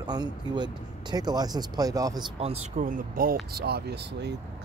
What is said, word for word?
On, you would take a license plate off, unscrewing the bolts, obviously.